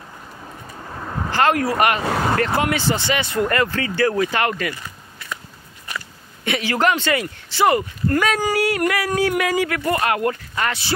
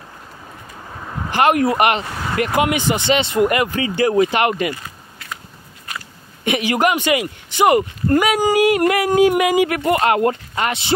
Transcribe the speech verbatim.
how you are becoming successful every day without them. You get what I'm saying? So many, many, many people are what are